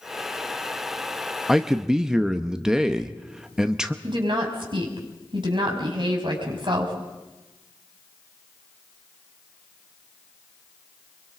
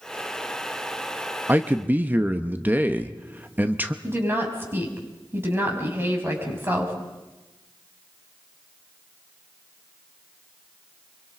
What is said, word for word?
I could be here in the day and turn. He did not speak. He did not behave like himself.